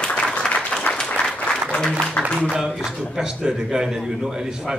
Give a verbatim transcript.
What I need to do now is to caster the guy that you know at least five